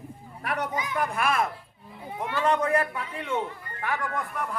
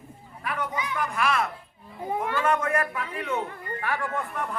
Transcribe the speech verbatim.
তাত অৱস্থা ভাল, কমলা বৰীয়াত পাতিলো, তাত অৱস্থা ভাল।